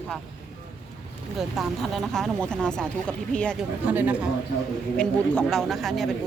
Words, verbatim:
ค่ะเดินตามท่านแล้วนะคะอนุโมทนาสาธุกับพี่ๆญาติโยมทุกท่านเลยนะคะเป็นบุญของเรานะคะเนี่ยเป็น